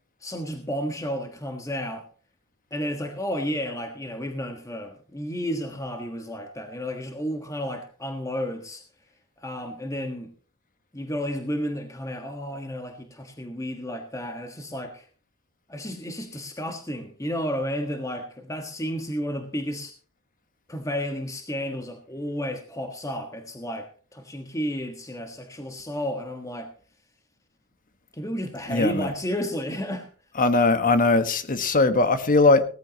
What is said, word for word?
some just bombshell that comes out, and then it's like, oh yeah, like, you know, we've known for years that Harvey was like that. You know, like it just all kind of like unloads. Um, and then you've got all these women that come out, oh, you know, like he touched me weirdly like that. And it's just like, it's just, it's just disgusting. You know what I mean? That like, that seems to be one of the biggest prevailing scandals that always pops up. It's like touching kids, you know, sexual assault. And I'm like, can people just behave? Yeah, like, seriously? I know, I know, it's it's so, but I feel like